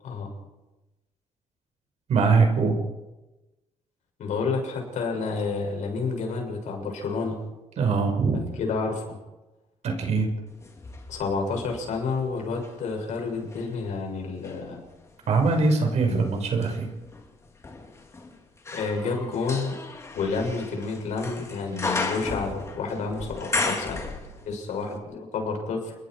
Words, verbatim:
معاك و... بقول لك حتى ل- لامين جمال بتاع برشلونة، اه، أكيد عارفه. اكيد. سبعتاشر سنة والواد خارب الدنيا يعني ال- عمل ايه صحيح في الماتش الاخير؟ آه، جاب جون ولم كمية لم يعني ملوش عدد. واحد عنده سبعتاشر سنة، لسه واحد يعتبر طفل.